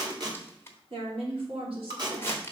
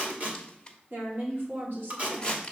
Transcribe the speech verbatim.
There are many forms of success.